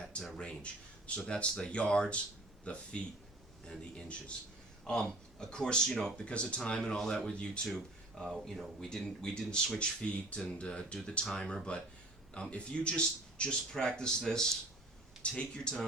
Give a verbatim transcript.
that uh, range. So that's the yards, the feet, and the inches. Um, of course, you know, because of time and all that with YouTube, uh, you know, we didn't we didn't switch feet and uh, do the timer. But um, if you just just practice this, take your time.